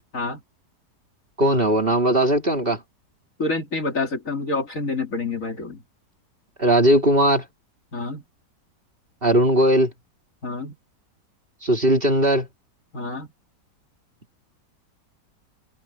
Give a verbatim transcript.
हाँ। कौन है वो, नाम बता सकते हो उनका? तुरंत नहीं बता सकता, मुझे ऑप्शन देने पड़ेंगे भाई थोड़े। राजीव कुमार, हाँ। अरुण गोयल, हाँ। सुशील चंद्र, हाँ।